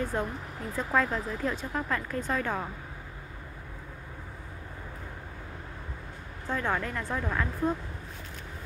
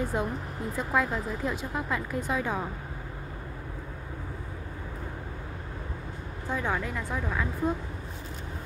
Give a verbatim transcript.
giống. Mình sẽ quay và giới thiệu cho các bạn cây roi đỏ. Roi đỏ đây là roi đỏ An Phước.